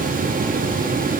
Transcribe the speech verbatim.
(no speech)